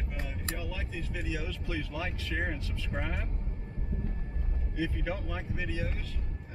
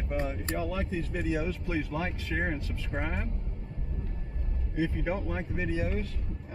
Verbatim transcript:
Uh, if y'all like these videos, please like, share, and subscribe. If you don't like the videos,